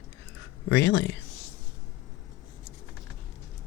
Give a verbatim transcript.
Really?